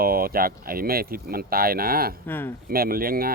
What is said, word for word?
ต่อจากไอ้แม่ที่มันตายนะแม่มันเลี้ยงง่าย